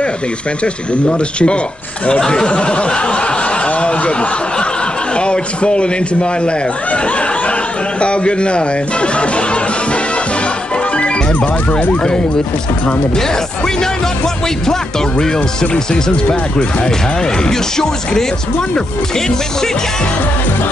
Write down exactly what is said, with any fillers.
Yeah, I think it's fantastic. Well, not as cheap oh. as... Oh, oh, goodness. Oh, it's fallen into my lap. Oh, good night. And by for anything. I'm in the mood for some comedy. Yes, we know not what we pluck. The real silly season's back with Hey Hey. You're sure it's great? It's wonderful. It's sick.